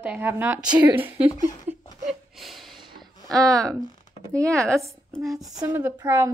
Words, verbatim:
They have not chewed. um, yeah, that's that's some of the problems.